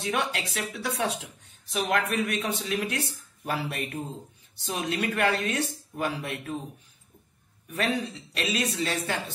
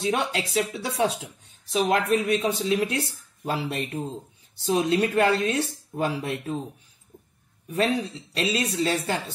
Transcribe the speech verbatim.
zero except the first term. So what will become the limit is one by two. So limit value is one by two. When L is less than